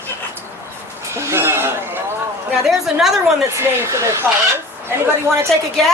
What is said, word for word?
Now there's another one that's named for their colors. Anybody want to take a guess?